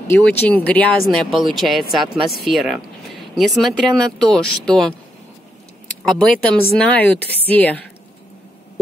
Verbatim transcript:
и очень грязная получается атмосфера. Несмотря на то, что об этом знают все,